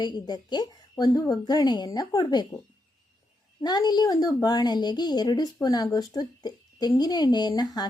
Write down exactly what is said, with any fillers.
ಇದಕ್ಕೆ ಒಂದು ಒಗ್ಗರಣೆಯನ್ನು ಕೊಡಬೇಕು. ನಾನಿಲ್ಲಿ ಒಂದು ಬಾಣಲೆಗೆ ಎರಡು ಸ್ಪೂನ್ ಆಗೋಷ್ಟು ತೆಂಗಿನ ಎಣ್ಣೆಯನ್ನು ಹಾಕಿ